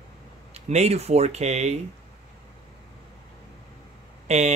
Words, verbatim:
native four K, and